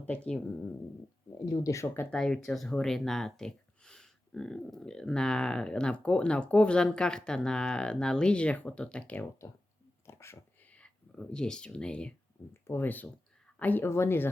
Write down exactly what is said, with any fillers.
Такі люди, що катаються з гори на тих, на, на, на ковзанках та на, на лижах, ото таке ото. Так що є у неї, повезу. А вони